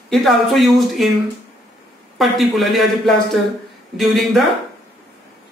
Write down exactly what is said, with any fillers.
It also used in particularly as a plaster during the